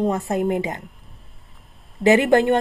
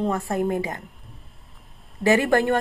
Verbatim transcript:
menguasai Medan. Dari Banyuwangi